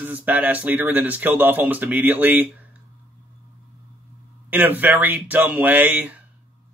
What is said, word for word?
this badass leader and then is killed off almost immediately in a very dumb way.